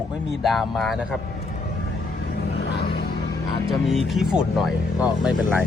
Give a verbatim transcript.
ไม่มีดามมานะครับอาจจะมีขี้ฝุ่นหน่อยก็ไม่เป็นไร